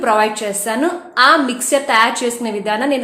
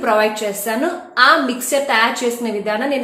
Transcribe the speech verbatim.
Provide చేస్తాను. ఆ mixer తయారు చేసుకునే విధానం నేను